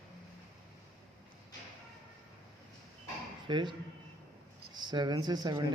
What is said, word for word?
फिर सेवन से सेवन